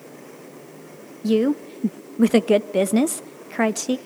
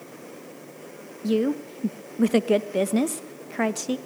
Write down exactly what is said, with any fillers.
You? With a good business? Cried she.